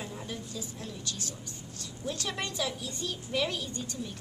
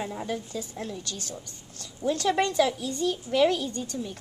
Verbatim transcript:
run out of this energy source. Wind turbines are easy, very easy to make.